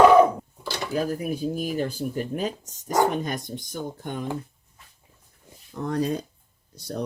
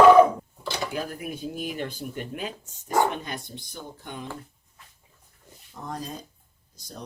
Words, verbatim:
The other things you need are some good mitts. This one has some silicone on it, so